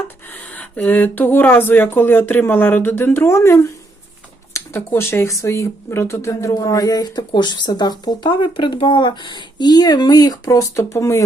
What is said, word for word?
Того разу я коли отримала рододендрони, також я їх своїх рододендрони, я їх також в садах Полтави придбала, і ми їх просто помили.